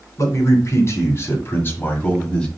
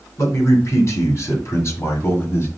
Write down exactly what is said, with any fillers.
"Let me repeat to you," said Prince Michael in his